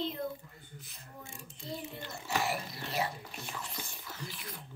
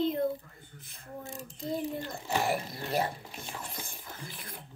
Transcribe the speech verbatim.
you for dinner.